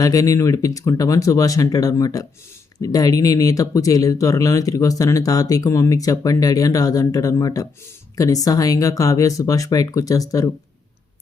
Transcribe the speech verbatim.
అలాగే నేను విడిపించుకుంటామని సుభాష్ అంటాడు అనమాట. డాడీ నేను ఏ తప్పు చేయలేదు, త్వరలోనే తిరిగి వస్తానని తాతయ్యకు మమ్మీకి చెప్పండి డాడీ అని రాజు అంటాడు అనమాట. ఇక నిస్సహాయంగా కావ్య సుభాష్ బయటకు వచ్చేస్తారు.